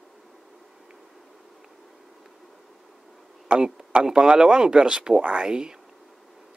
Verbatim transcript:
Ang, ang pangalawang verse po ay,